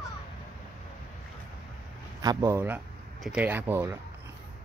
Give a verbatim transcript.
Apple đó, cái cây Apple đó.